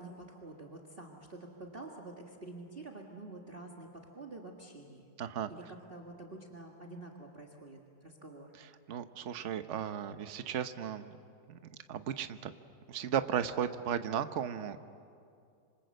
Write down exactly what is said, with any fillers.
подходы, вот сам что-то пытался вот экспериментировать, ну вот разные подходы в общении? Ага. Или как-то вот обычно одинаково происходит разговор? Ну, слушай, а, если честно, м, обычно так всегда происходит по одинаковому.